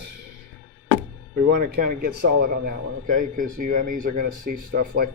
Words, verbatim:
We want to kind of get solid on that one, okay? Because U M Es are going to see stuff like